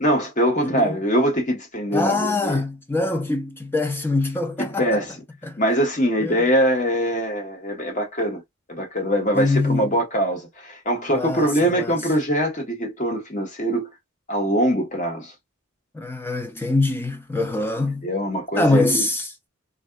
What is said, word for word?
Não, pelo contrário, eu vou ter que despender uma grana aí. Ah, não, que, que péssimo, então. Que péssimo. Mas assim, a ideia é, é, é bacana. É bacana, vai, vai ser por uma Uhum. boa causa. É um, só que o Massa, problema é que é um massa. projeto de retorno financeiro a longo prazo. Ah, entendi. Aham. É uma Ah, coisa. mas